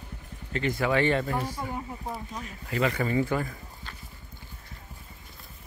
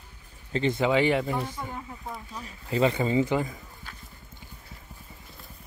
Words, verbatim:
X se va ahí, ahí va el caminito, ¿eh?